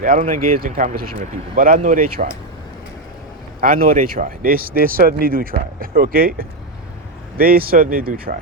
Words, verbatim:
I don't engage in conversation with people, but I know they try. I know they try. They, they certainly do try, okay? They certainly do try.